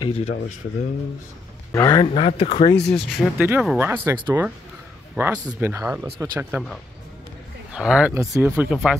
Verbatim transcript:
eighty dollars for those. Alright, not the craziest trip. They do have a Ross next door. Ross has been hot. Let's go check them out. Alright, let's see if we can find